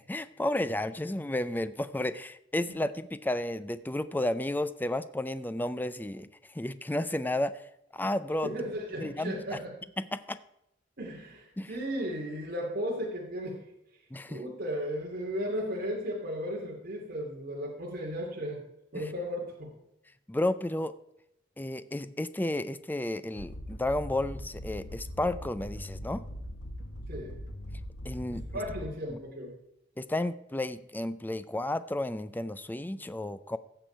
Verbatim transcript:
Pobre Yamcha, es un meme, el pobre. Es la típica de, de tu grupo de amigos, te vas poniendo nombres y, y el que no hace nada. Ah, bro, tú eres Yamcha. Sí, y la pose que tiene. Puta, es, es referencia para varios artistas, la, la pose de Yamcha, pero está muerto. Bro, pero eh, es- este, este, el Dragon Ball eh, Sparkle, me dices, ¿no? Sí, En, está, Sparkling se llama, creo. ¿está en Play, en Play cuatro en Nintendo Switch o cómo?